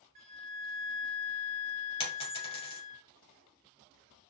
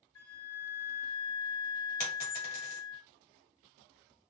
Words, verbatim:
(no speech)